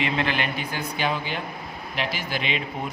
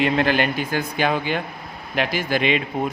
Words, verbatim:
ये मेरा लेंटिसेस क्या हो गया, that is the red portion.